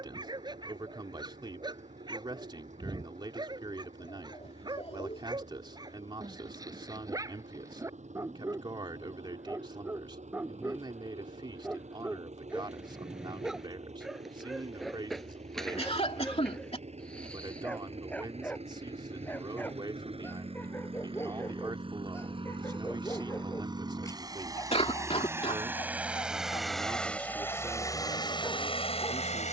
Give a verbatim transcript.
overcome by sleep, were resting during the latest period of the night, while Acastus and Mopsus, the son of Amphius, kept guard over their deep slumbers, and then they made a feast in honor of the goddess on the mountain bears, singing the praises of bread. But at dawn the winds had ceased and they rode away from the island, and all the earth below, the snowy seat of Olympus, was complete. Earth, from the mountains to ascend to the mountains,